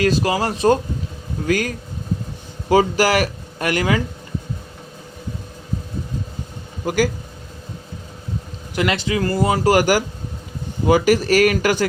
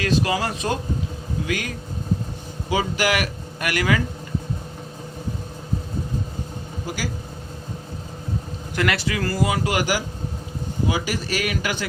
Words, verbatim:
is common, so we put the element. Okay, so next we move on to other. What is A intersection